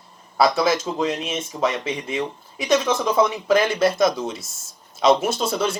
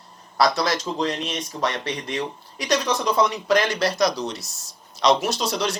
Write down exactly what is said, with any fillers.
Atlético Goianiense, que o Bahia perdeu. E teve torcedor falando em pré-Libertadores. Alguns torcedores